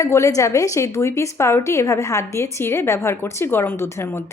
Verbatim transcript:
গলে যাবে সেই দুই পিস পাউরুটি এভাবে হাত দিয়ে ছিঁড়ে ব্যবহার করছি গরম দুধের মধ্যে।